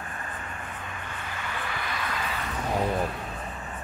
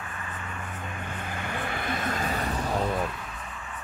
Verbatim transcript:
Ayol